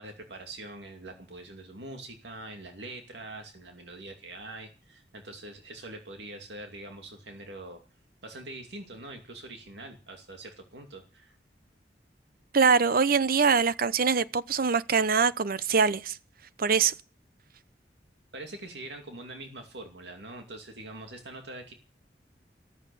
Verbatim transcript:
de preparación en la composición de su música, en las letras, en la melodía que hay. Entonces eso le podría ser, digamos, un género bastante distinto, ¿no? Incluso original hasta cierto punto. Claro, hoy en día las canciones de pop son más que nada comerciales, por eso. Parece que siguieran como una misma fórmula, ¿no? Entonces, digamos, esta nota de aquí